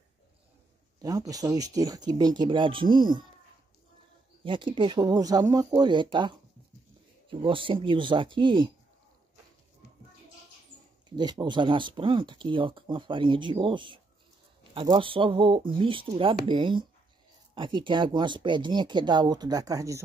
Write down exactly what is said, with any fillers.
Então, pessoal, o esterco aqui bem quebradinho. E aqui, pessoal, eu vou usar uma colher, tá? Eu gosto sempre de usar aqui. Deixa pra usar nas plantas, aqui, ó, com a farinha de osso. Agora só vou misturar bem. Aqui tem algumas pedrinhas que é da outra da casa de